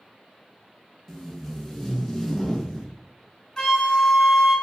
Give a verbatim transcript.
(no speech)